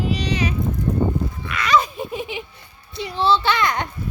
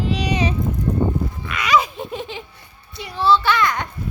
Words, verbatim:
ขี้งกอ่ะ